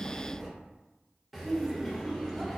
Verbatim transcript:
(no speech)